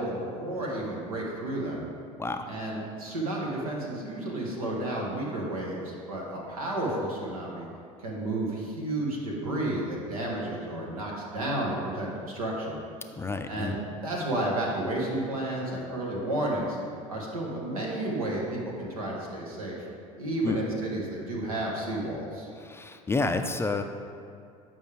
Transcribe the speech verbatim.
before it even break through them. Wow. And tsunami defenses usually slow down weaker waves, but a powerful tsunami can move huge debris that damages or knocks down the protective structure. Right. And that's why evacuation plans and early warnings are still the main way people can try to stay safe, even in cities that do have seawalls. Yeah, it's uh,